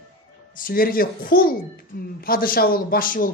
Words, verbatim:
силерге кул падыша болуп, башчы болуп